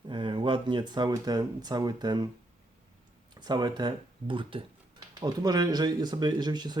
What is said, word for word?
ładnie cały ten, cały ten, całe te burty. O, tu może, jeżeli sobie, żebyście sobie